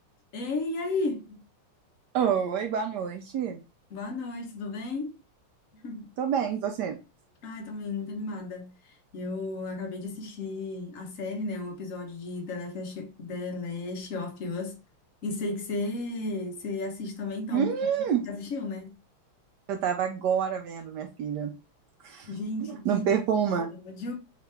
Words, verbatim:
Ei, e aí? Oi, boa noite. Boa noite, tudo bem? Tô bem, e você? Ai, também muito animada. Eu acabei de assistir a série, né? Um episódio de The Last, The Last of Us. E sei que você, você assiste também, então. Hum, Você assistiu, né? eu tava agora vendo, minha filha. Gente, Não que perco uma. ódio.